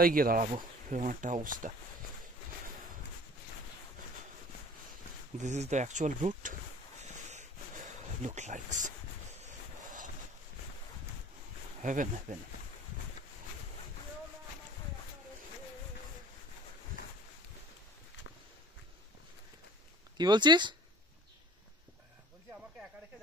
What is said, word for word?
Ghiedala অবস্থা. This is the actual route. Look like heaven, heaven. কি বলছিস?